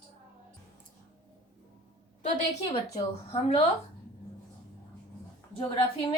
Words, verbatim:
तो देखिए बच्चों, हम लोग ज्योग्राफी में